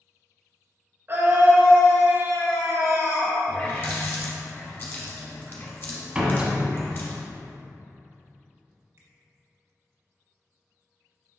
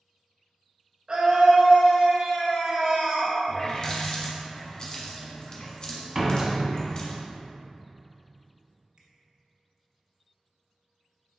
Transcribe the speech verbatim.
(no speech)